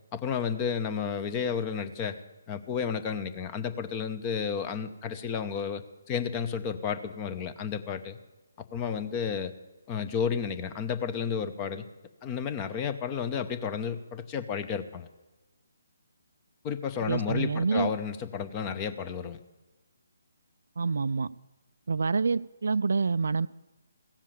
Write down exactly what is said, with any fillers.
அப்புறமா வந்து நம்ம விஜய் அவர்கள் நடிச்ச அ பூவே உனக்காகன்னு நெனைக்கிறேங்க. அந்த படத்துலருந்து அந் கடைசில அவங்க சேர்ந்துட்டாங்கன்னு சொல்லிட்டு ஒரு பாட்டு வருங்களே, அந்த பாட்டு. அப்புறமா வந்து அ ஜோடின்னு நெனைக்கிறேன். அந்த படத்துலருந்து ஒரு பாடல். அந்த மாரி நெறைய பாடல் வந்து அப்படியே தொடர்ந்து தொடர்ச்சியா பாடிட்டே இருப்பாங்க. குறிப்பா சரியா சொல்லணும்னா, முரளி சொன்னீங்க. படத்துல அவர் நடிச்ச படத்துல நெறைய பாடல் வருங்க. ஆமாமா. அப்புறம் வரவேற்புக்குலாம் கூட மனம்